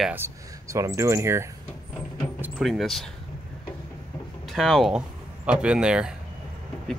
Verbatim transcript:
gas. So what I'm doing here is putting this towel up in there